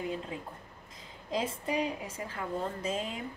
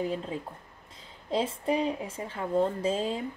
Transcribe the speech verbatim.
bien rico. Este es el jabón de